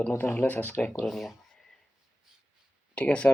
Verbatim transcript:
নতুন হলে সাবস্ক্রাইব করে নিও। ঠিক আছে।